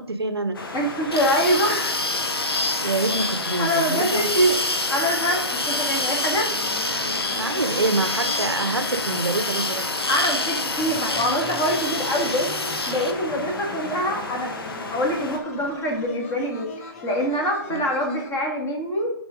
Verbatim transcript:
فين انا؟ انت كنت عايزه؟ يا ريت كنت انا ما جبتش انا ما كنت بعمل اي حاجه. اعمل ايه؟ ما حتى همسك المدرسه دي بس انا مشيت فيها وعملت حوار كبير قوي. بس لقيت المدرسه كلها انا اقول لك الموقف ده محرج بالنسبه لي ليه؟ لان انا طلع رد فعل مني